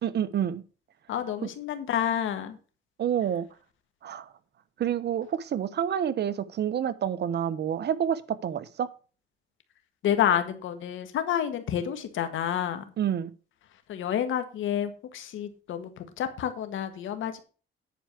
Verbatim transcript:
음음음. 아 너무 그 신난다. 어. 그리고 혹시 뭐 상하이에 대해서 궁금했던 거나 뭐 해 보고 싶었던 거 있어? 내가 아는 거는 상하이는 대도시잖아. 음. 그래서 여행하기에 혹시 너무 복잡하거나 위험하지